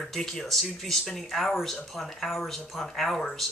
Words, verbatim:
ridiculous. You'd be spending hours upon hours upon hours